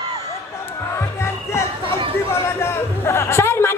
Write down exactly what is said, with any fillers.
शायर